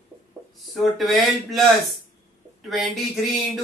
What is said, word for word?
So twelve plus twenty-three into